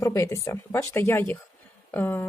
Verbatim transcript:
пробитися. Бачите, я їх